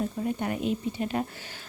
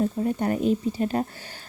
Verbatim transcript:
করে তারা এই পিঠাটা